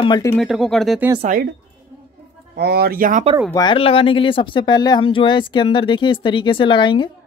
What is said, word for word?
Multimeter को कर देते हैं साइड। और यहाँ पर वायर लगाने के लिए सबसे पहले हम जो है इसके अंदर देखिए इस तरीके से लगाएंगे।